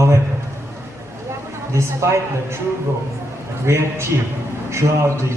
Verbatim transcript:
However, despite the true goal, we achieved throughout the